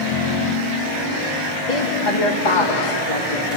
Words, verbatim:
eight hundred pounds.